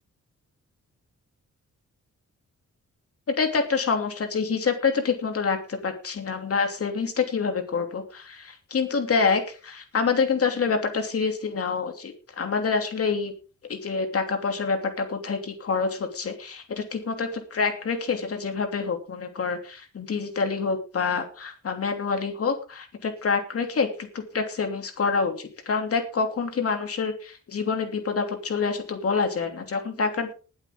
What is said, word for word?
এটাই তো একটা সমস্যা, যে হিসাবটাই তো ঠিক মতো রাখতে পারছি না, আমরা সেভিংসটা কিভাবে করব। কিন্তু দেখ, আমাদের কিন্তু আসলে ব্যাপারটা সিরিয়াসলি নেওয়া উচিত। আমাদের আসলে এই এই যে টাকা পয়সার ব্যাপারটা, কোথায় কি খরচ হচ্ছে, এটা ঠিকমতো একটা ট্র্যাক রেখে, সেটা যেভাবে হোক, মনে কর ডিজিটালি হোক বা ম্যানুয়ালি হোক, একটা ট্র্যাক রেখে একটু টুকটাক সেভিংস করা উচিত। কারণ দেখ, কখন কি মানুষের জীবনে বিপদ আপদ চলে আসে তো বলা যায় না। যখন টাকার